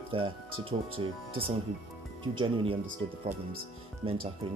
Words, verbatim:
there to talk to, to someone who, who genuinely understood the problems, meant I could